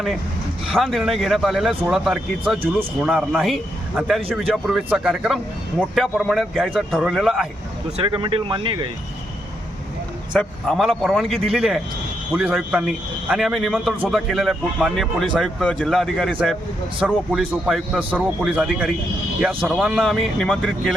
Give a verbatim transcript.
हा निर्णय घेण्यात आलेला आहे. सोळा तारखेचा जुलूस होणार नाही आणि त्या दिवशी विजयापूर्वेचा कार्यक्रम मोठ्या प्रमाणात घ्यायचा ठरवलेला आहे. दुसऱ्या कमिटीला मान्य आहे का साहेब? आम्हाला परवानगी दिलेली आहे पोलीस आयुक्तांनी आणि आम्ही निमंत्रण सुद्धा केलेलं आहे. माननीय पोलीस आयुक्त, जिल्हाधिकारी साहेब, सर्व पोलीस उपायुक्त, सर्व पोलीस अधिकारी या सर्वांना आम्ही निमंत्रित केले.